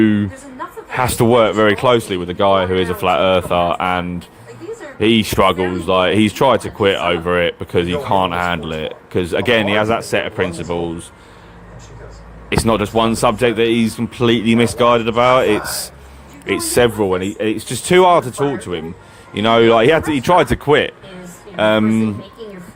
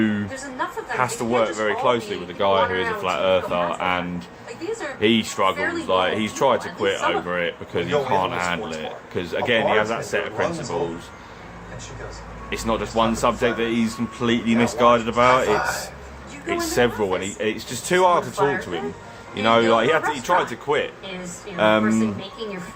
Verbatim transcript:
who has to work very closely with a guy who is a flat earther, and he struggles. Like, he's tried to quit over it because he can't handle it, because again he has that set of principles. It's not just one subject that he's completely misguided about, it's it's several, and he, it's just too hard to talk to him, you know. Like, he had to, he tried to quit, um